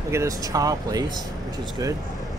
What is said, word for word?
Look at this chow place, which is good.